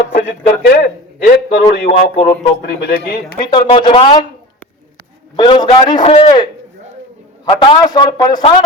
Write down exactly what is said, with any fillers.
सृजित करके एक करोड़ युवाओं को नौकरी मिलेगी। भीतर नौजवान बेरोजगारी से हताश और परेशान